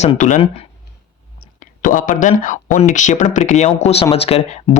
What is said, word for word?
संतुलन। तो अपर्दन और निक्षेपण प्रक्रियाओं को समझकर